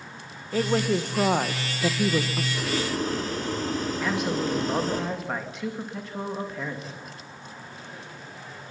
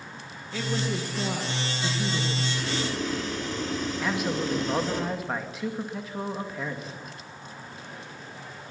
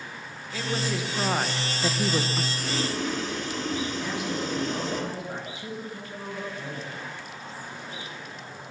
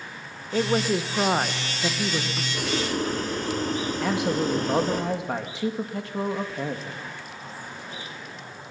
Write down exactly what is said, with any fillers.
It was his pride that he was absolutely vulgarized by two perpetual of Eric.